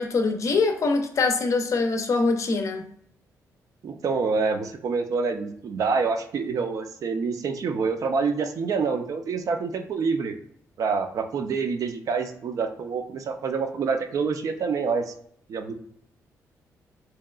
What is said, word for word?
todo dia? Como que está sendo a sua, a sua rotina? Então, é, você comentou, né, de estudar, eu acho que eu- você me incentivou. Eu trabalho dia sim, dia não, então eu tenho certo um tempo livre para para poder me dedicar a estudos. Acho que eu vou começar a fazer uma faculdade de tecnologia também, ó, esse- já-